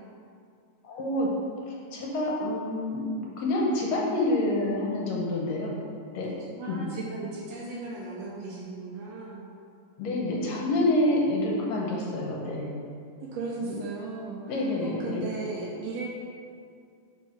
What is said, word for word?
어 제가 음 그냥 집안일을 하는 정도인데요. 네. 아 집안 직장 생활을 안 하고 계시는구나. 네네. 작년에 일을 그만뒀어요. 네. 음 그러셨어요. 어 네네네. 네. 근데 일